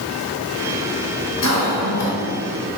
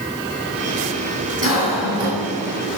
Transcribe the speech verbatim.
(no speech)